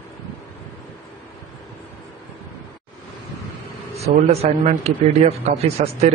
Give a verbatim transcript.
solved assignment की PDF काफ़ी सस्ते